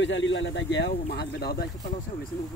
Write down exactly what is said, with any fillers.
Bisa lila na tayo, mahal ba daw tayo sa palaw sa